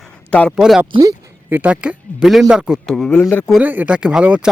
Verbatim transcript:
তারপরে আপনি এটাকে ব্লেন্ডার করতে হবে। ব্লেন্ডার করে এটাকে ভালোভাবে